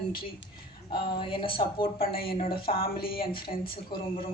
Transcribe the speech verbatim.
நன்றி. என்னை சப்போர்ட் பண்ண என்னோட ஃபேமிலி அண்ட் ஃப்ரெண்ட்ஸுக்கு ரொம்ப ரொம்ப